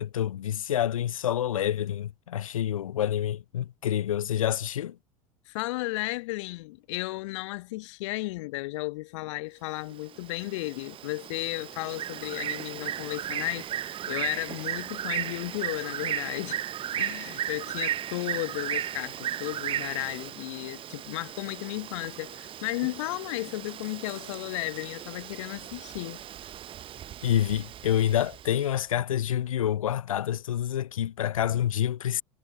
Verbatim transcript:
Eu tô viciado em Solo Leveling. Achei o, o anime incrível. Você já assistiu? Solo Leveling, eu não assisti ainda. Eu já ouvi falar e falar muito bem dele. Você falou sobre animes não convencionais? Eu era muito fã de Yu-Gi-Oh, na verdade. Eu tinha todas as cartas, todos os baralhos e tipo, marcou muito a minha infância. Mas me fala mais sobre como que é o Solo Leveling. Eu tava querendo assistir. Ive, eu ainda tenho as cartas de Yu-Gi-Oh! Guardadas todas aqui, para caso um dia eu precise.